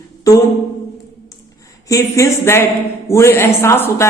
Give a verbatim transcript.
तो he feels that, उन्हें एहसास होता